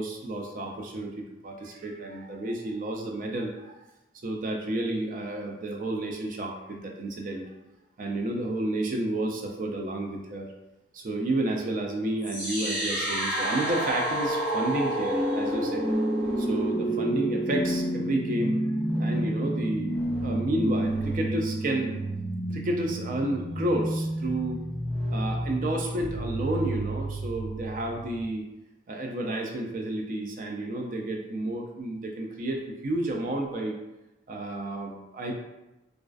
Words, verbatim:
lost the opportunity to participate, and the way she lost the medal. So that really uh, the whole nation shocked with that incident, and you know the whole nation was suffered along with her. So even as well as me and you, as you are saying. So another factor is funding here, as you said. So the funding affects every game, and you know the uh, meanwhile cricketers can cricketers earn crores through uh, endorsement alone. You know, so they have the uh, advertisement facilities, and you know they get more. They can create a huge amount by uh, I